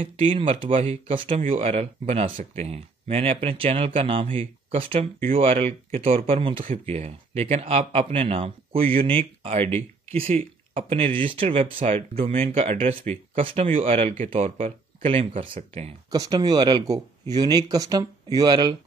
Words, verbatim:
तीन मरतबा ही custom you R L बना सकते हैं। मैंने अपने चैनल का नाम ही कस्टम यू आर एल के तौर पर मुंतखब किया है, लेकिन आप अपने नाम, कोई यूनिक आईडी, किसी अपने रजिस्टर वेबसाइट डोमेन का एड्रेस भी कस्टम यू आर एल के तौर पर क्लेम कर सकते हैं। कस्टम यू आर एल को unique custom you R L